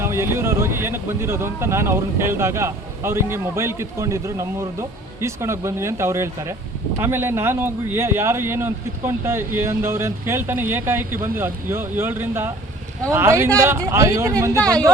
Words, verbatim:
ನಾವು ಯಲಿಯೂರವ್ರು ಹೋಗಿ ಏನಕ್ಕೆ ಬಂದಿರೋದು ಅಂತ ನಾನು ಅವ್ರನ್ನ ಕೇಳಿದಾಗ ಅವ್ರು ಹಿಂಗೆ ಮೊಬೈಲ್ ಕಿತ್ಕೊಂಡಿದ್ರು ನಮ್ಮೂರದ್ದು ಈಸ್ಕೊಳಕ್ಕೆ ಬಂದ್ವಿ ಅಂತ ಅವ್ರು ಹೇಳ್ತಾರೆ. ಆಮೇಲೆ ನಾನು ಹೋಗಿ ಯಾರು ಏನು ಅಂತ ಕಿತ್ಕೊಂತ ಅಂದವ್ರೆ ಅಂತ ಕೇಳ್ತಾನೆ ಏಕಾಏಕಿ ಬಂದು ಏಳರಿಂದ ಆರರಿಂದ ಆ ಏಳು ಮಂದಿ